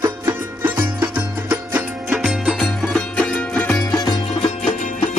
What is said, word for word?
(no speech)